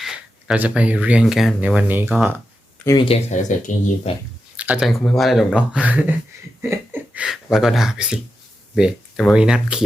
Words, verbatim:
เราจะไปเรียนกันในวันนี้ก็ไม่มีเกงใส่ใส่เกงยีนไปอาจารย์คงไม่ว่าอะไรหรอกเนาะว่าก็ด่าไปสิเบแต่วันนี้นัดคิว